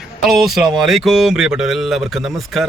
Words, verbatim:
Hello അസ്സലാമു അലൈക്കും പ്രിയപ്പെട്ടവരെല്ലാവർക്കും നമസ്കാരം.